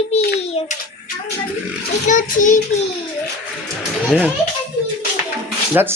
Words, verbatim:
T V. It's no T V. Yeah. That's